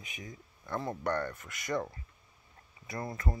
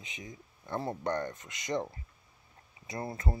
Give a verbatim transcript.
shit. I'm gonna buy it for sure. June twenty.